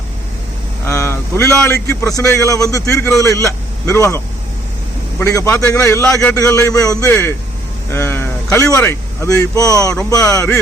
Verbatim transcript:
தொழிலாளிக்கு பிரச்சனைகளை வந்து தீர்க்கிறதுல இல்ல நிர்வாகம். இப்ப நீங்க பாத்தீங்கன்னா எல்லா கேட்டுகள்லயுமே வந்து கழிவறை அது இப்போ ரொம்ப